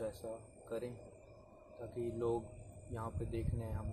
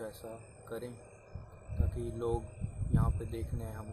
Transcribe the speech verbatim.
ऐसा करें ताकि लोग यहाँ पे देखने हम